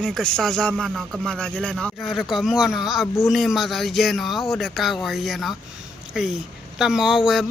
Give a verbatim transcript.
นี่ก็ซาซามาเนาะก็มาตาเจเลยเนาะแล้วก็มั่วเนาะอบูนี่มาตาเจเนาะโอ้เด็กกาไว้เนาะไอ้ตามอเว